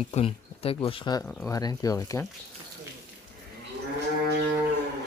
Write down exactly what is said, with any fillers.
mumkin. Tak boshqa variant yo'q ekan.